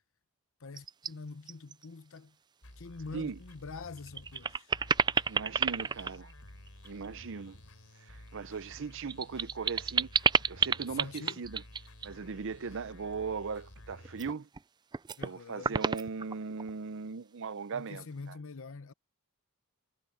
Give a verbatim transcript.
Parece que no quinto pulo tá queimando Sim. em brasa a sua coxa. Imagino, cara. Imagino. Mas hoje senti um pouco de correr assim. Eu sempre dou uma Sentiu? aquecida. Mas eu deveria ter dado. Eu vou agora que tá frio. Eu vou fazer um, um alongamento. Um aquecimento melhor.